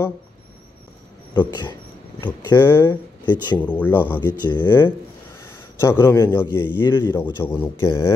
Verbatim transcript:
이렇게 이렇게 대칭으로 올라가겠지. 자, 그러면 여기에 일이라고 적어 놓을게.